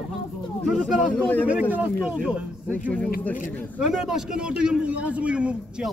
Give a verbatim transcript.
Çocuklar hasta oldu, bebekler hasta oldu. Ömer Başkan orada yum, ağzıma yumruk şey yaptı.